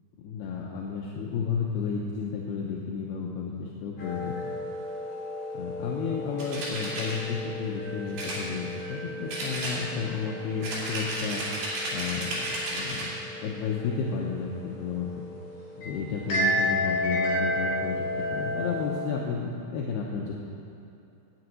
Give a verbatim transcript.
না, আমি আসলে ওভাবে তো ভাই চিন্তা করে দেখিনি বা ওভাবে চেষ্টাও করিনি। আ আমি আমার আ গার্লফ্রেন্ডের সাথে এই বিষয় নিয়ে কথা বলেছি। তখন তো তারা আ আমাকে খুব একটা আ অ্যাডভাইস দিতে পারেনি আরকি ভালোভাবে। যে এটা করলে এভাবে হবে বা এভাবে করে দেখতে পারেন। তারা বলছে যে আপনি দেখেন আপনার যে